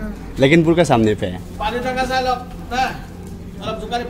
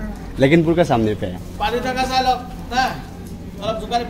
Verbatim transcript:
लेकिनपुर का सामने पे है।